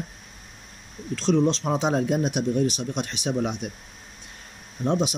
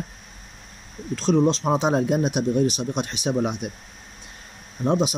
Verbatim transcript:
يدخلوا الله سبحانه وتعالى الجنة بغير سابقة حساب ولا عذاب. النهارده